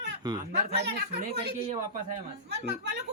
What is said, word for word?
अंदर साहब ने सुने करके ये वापस आया।